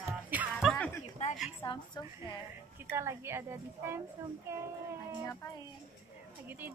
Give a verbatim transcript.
Sekarang kita di Samsung Care. Kita lagi ada di Samsung Care. Lagi ngapain? Lagi tidur.